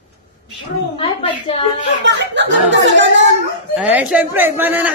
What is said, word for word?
Bro, may padya. Bakit naman tagalan? Eh, syempre, iba na